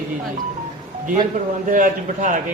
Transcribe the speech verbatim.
ਜੀ ਜੀ ਜੇਲ੍ਹ ਪ੍ਰਬੰਧ ਅੱਜ ਬਿਠਾ ਕੇ